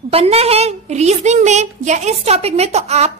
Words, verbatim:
बनना है रीजनिंग में या इस टॉपिक में तो आप